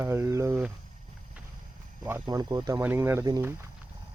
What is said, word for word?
ಹಳ್ಳು ವಾಕ್ ಮಾಡ್ಕೋತ ಮನೆಗೆ ನಡೆದೀನಿ.